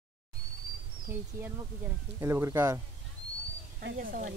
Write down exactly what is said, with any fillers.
Ini bukri kar.